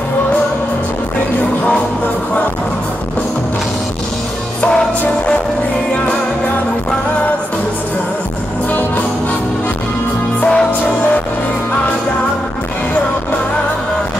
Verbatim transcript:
Bring you home the crown. Fortunately, I got a wise this time. Fortunately, I got me on my mind.